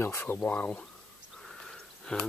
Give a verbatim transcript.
For a while. Um,